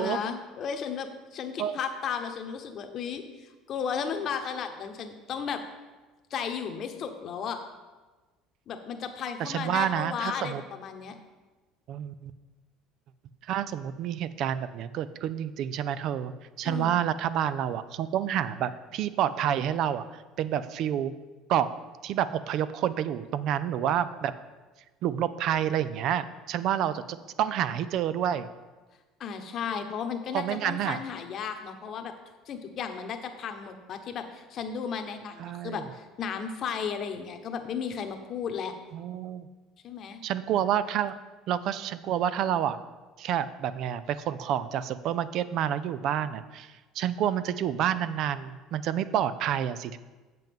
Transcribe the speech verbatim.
นะเอ้ยฉันแบบฉันคิดภาพตามแล้วฉันรู้สึกว่าอุ๊ยกลัวถ้ามันมาขนาดนั้นฉันต้องแบบใจอยู่ไม่สุขแล้วอ่ะแบบมันจะพังแต่เข้าฉันมาว่าได้นะปะวะถ้าอะสไรมมติประมาณเนี้ยอืมถ้าสมมติมีเหตุการณ์แบบเนี้ยเกิดขึ้นจริงๆใช่ไหมเธอ ฉันอืมว่ารัฐบาลเราอ่ะคงต้องหาแบบที่ปลอดภัยให้เราอ่ะเป็นแบบฟิลเกาะที่แบบอพยพคนไปอยู่ตรงนั้นหรือว่าแบบหลุมหลบภัยอะไรอย่างเงี้ยฉันว่าเราจะจะจะต้องหาให้เจอด้วยอ่าใช่เพราะว่ามันก็เพราะน่าจะค่อไม่งั้นน่ะนข้างหายากเนาะเพราะว่าแบบทุกสิ่งทุกอย่างมันน่าจะพังหมดปะที่แบบฉันดูมาในหนังใช่อะคือแบบน้ำไฟอะไรอย่างเงี้ยก็แบบไม่มีใครมาพูดแล้วโอ้ ใช่ไหมฉันกลัวว่าถ้าเราก็ฉันกลัวว่าถ้าเราอ่ะแค่แบบไงอะไปขนของจากซูเปอร์มาร์เก็ตมาแล้วอยู่บ้านอ่ะฉันกลัวมันจะอยู่บ้านนานๆมันจะไม่ปลอดภัยอ่ะสิ